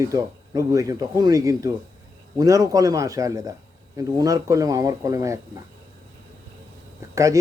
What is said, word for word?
তো নবী হয়েছেন, তখন উনি কিন্তু উনারও কলেমা আসে আলাদা, কিন্তু উনার কলেমা আমার কলেমা এক না। কাজে